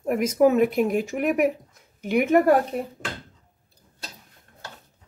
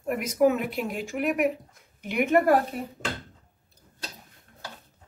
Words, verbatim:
अब इसको हम रखेंगे चूल्हे पे लीड लगा के।